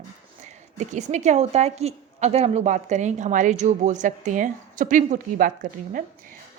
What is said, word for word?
देखिए इसमें क्या होता है कि अगर हम लोग बात करें हमारे जो बोल सकते हैं सुप्रीम कोर्ट की बात कर रही हूँ मैं,